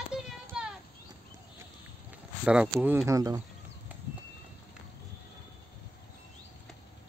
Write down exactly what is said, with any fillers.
দাঁড়াও কুকুর এখানে দাঁড়াও।